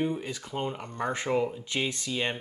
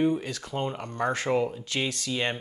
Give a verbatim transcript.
is clone a Marshall J C M